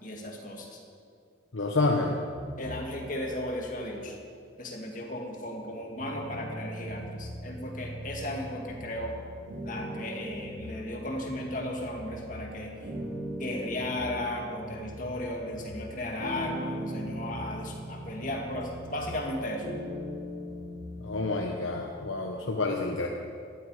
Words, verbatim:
y esas cosas. Los Ángeles. El ángel que desobedeció a Dios, que se metió con, con, con humanos para crear gigantes. Él fue que, ese ángel fue que creó, la, que eh, le dio conocimiento a los hombres para que guerrearan los territorios, le enseñó a crear armas, le enseñó a, a pelear, por, básicamente eso. Oh my God, wow, eso parece increíble.